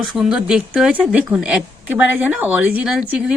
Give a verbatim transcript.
সুন্দর দেখতে হয়েছে দেখুন, একেবারে যেন অরিজিনাল চিংড়ি